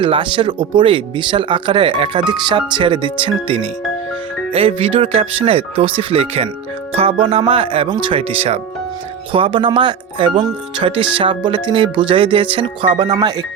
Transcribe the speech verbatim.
লাশের ওপরেই বিশাল আকারে একাধিক সাপ ছেড়ে দিচ্ছেন তিনি। এই ভিডিওর ক্যাপশনে তৌসিফ লেখেন খোয়াবনামা এবং ছয়টি সাপ। খোয়াবনামা এবং ছয়টি সাপ বলে তিনি বুঝিয়ে দিয়েছেন খোয়াবনামা